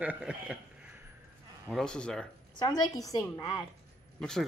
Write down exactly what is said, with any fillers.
What else is there? Sounds like he's saying mad. Looks like